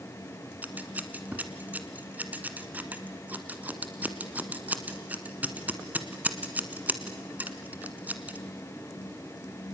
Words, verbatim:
(no speech)